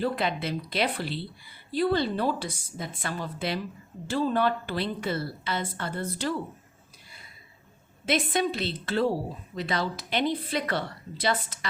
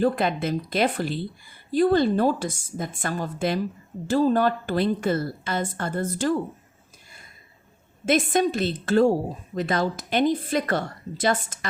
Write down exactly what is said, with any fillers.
look at them carefully, you will notice that some of them do not twinkle as others do. They simply glow without any flicker, just